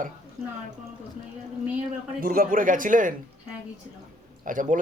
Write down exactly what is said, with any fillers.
না আর কোনো প্রশ্ন নেই। মেয়ের ব্যাপারে দুর্গাপুরে গেছিলেন? হ্যাঁ গিয়েছিলাম। আচ্ছা বলে